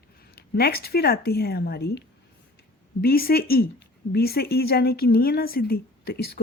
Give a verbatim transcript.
next फिर आती है हमारी बी से ई, बी से ई जाने की नी है ना सीधी, तो इसको